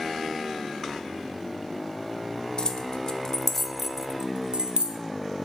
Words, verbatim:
(no speech)